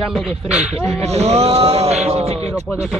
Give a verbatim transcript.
de frente. No puedo